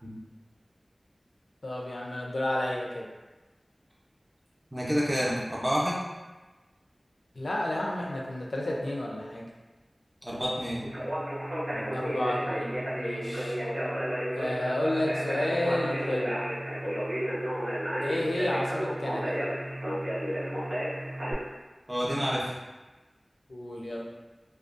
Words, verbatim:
طب يعني الدور عليا كده. احنا كده كام؟ أربعة واحد؟ لا يا عم، احنا كنا تلاتة اتنين ولا حاجة. أربعة اتنين. أربعة اتنين ماشي. آه، هقول لك سؤال حلو. ايه هي عاصمة كندا؟ اه دي أنا عارفها. قول يلا.